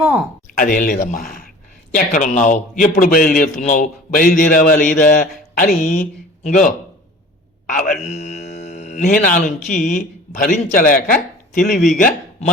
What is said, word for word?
అదేం లేదమ్మా, ఎక్కడున్నావు, ఎప్పుడు బయలుదేరుతున్నావు, బయలుదేరావా లేదా అని ఇంకో అవన్నీ నా నుంచి భరించలేక తెలివిగా